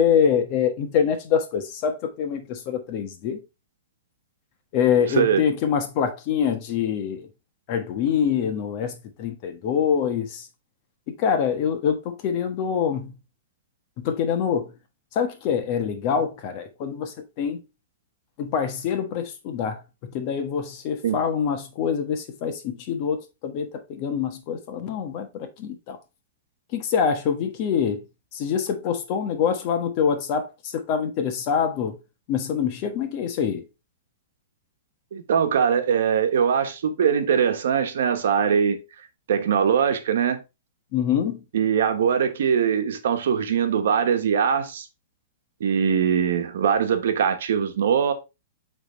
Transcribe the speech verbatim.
é, internet das coisas. Você sabe que eu tenho uma impressora três D? É, eu tenho aqui umas plaquinhas de Arduino, E S P trinta e dois. E, cara, eu, eu tô querendo... Eu tô querendo... Sabe o que, que é, é legal, cara? É quando você tem um parceiro para estudar. Porque daí você Sim. fala umas coisas, vê se faz sentido, o outro também tá pegando umas coisas, fala, não, vai por aqui e tal. O que, que você acha? Eu vi que esses dias você postou um negócio lá no teu WhatsApp que você estava interessado, começando a mexer. Como é que é isso aí? Então, cara, é, eu acho super interessante, né, essa área aí tecnológica, né? Uhum. E agora que estão surgindo várias I As e vários aplicativos novos,